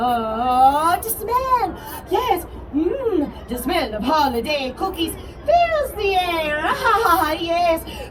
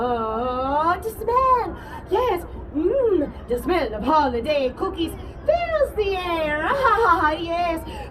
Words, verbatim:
Oh, the smell! Yes, mmm, the smell of holiday cookies fills the air. Ah, yes.